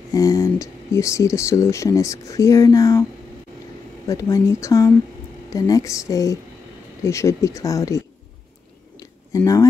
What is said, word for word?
and you see the solution is clear now. But when you come the next day, they should be cloudy. And now